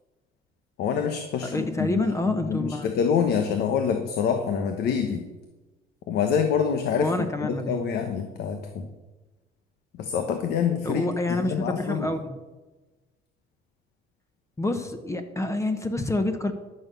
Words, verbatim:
هو انا مش مش آه، تقريبا مش اه انتوا مش مع. كتالوني عشان اقول لك بصراحه انا مدريدي، ومع ذلك برضه مش عارف وانا كمان البطولات قوي مدريد. يعني بتاعتهم. بس اعتقد يعني هو- الفريق يعني انا مش زي متابعهم ارسنال. قوي. بص يعني، آه، يعني انت بس لو جيت